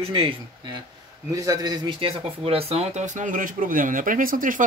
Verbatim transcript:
mesmo, né? Muitas A trezentos vinte tem essa configuração, então isso não é um grande problema, né? Aparentemente são três